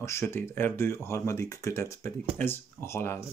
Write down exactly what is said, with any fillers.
a sötét erdő, a harmadik kötet pedig ez a halál